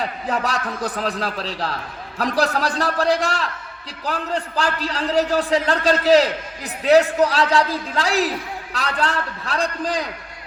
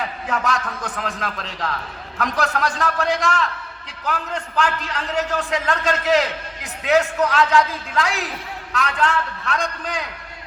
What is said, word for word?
यह बात हमको समझना पड़ेगा। हमको समझना पड़ेगा कि कांग्रेस पार्टी अंग्रेजों से लड़ करके इस देश को आजादी दिलाई। आजाद भारत में